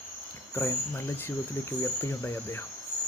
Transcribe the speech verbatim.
ഇത്രയും നല്ല ജീവിതത്തിലേക്ക് ഉയർത്തുകയുണ്ടായി അദ്ദേഹം.